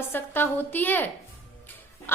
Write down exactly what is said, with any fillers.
आवश्यकता होती है।